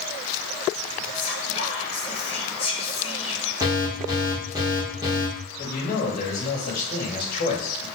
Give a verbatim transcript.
But you know there is no such thing as choice.